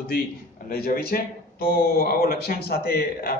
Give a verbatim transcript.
સુધી લઈ જવી છે. તો આવો લક્ષ્યાંક સાથે